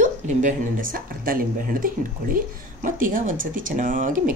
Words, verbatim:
ಲಿಂಬೆಹಣ್ಣಿನ ರಸ ಅರ್ಧ ಲಿಂಬೆಹಣ್ಣು ಹಿಂಡ್ಕೊಳ್ಳಿ. ಮತ್ತೀಗ ಒಂದು ಸತಿ ಚೆನ್ನಾಗಿ